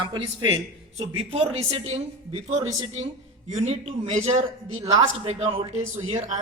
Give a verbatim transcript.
sample is failed. So before resetting, before resetting, you need to measure the last breakdown voltage. So here I